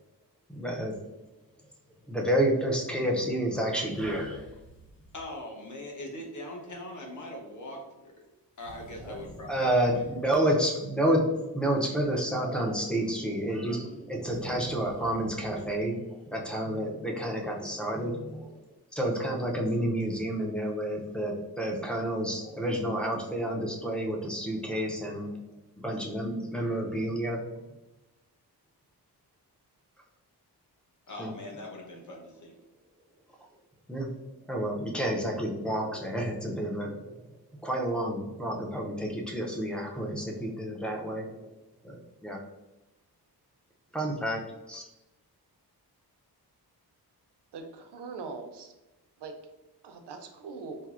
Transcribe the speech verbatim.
The the very first K F C is actually here. Oh, man, is it downtown? I might have walked er I guess I would probably have Uh, walked no, it's no, it's no, it's further south on State Street. It just it's attached to a Harmon's Cafe. That's how they, they kind of got started. So it's kind of like a mini museum in there with the, the Colonel's original outfit on display with the suitcase and a bunch of mem memorabilia. Oh, And, man, that would have been fun to see. yeah, oh well, you can't exactly walk there. It's a bit of a quite a long walk. It'll probably take you two or three hours if you did it that way. But yeah, fun fact. The Colonels, like, oh, that's cool.